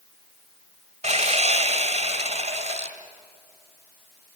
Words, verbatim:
(no speech)